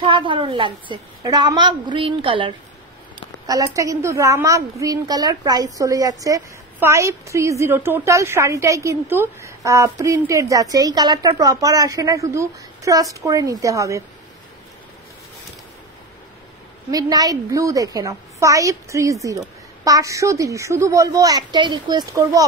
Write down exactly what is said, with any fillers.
অসাধারণ লাগছে। রামা green colour, কালারটা কিন্তু রামা গ্রিন কালার। প্রাইস চলে যাচ্ছে ফাইভ থ্রি জিরো। টোটাল শাড়িটাই কিন্তু প্রিন্টেড যাচ্ছে। এই কালারটা প্রপার আসে না, শুধু ট্রাস্ট করে নিতে হবে। মিডনাইট ব্লু দেখে নাও, ফাইভ থ্রি জিরো, পাঁচশো তিরিশ। শুধু বলবো একটাই রিকোয়েস্ট করবো,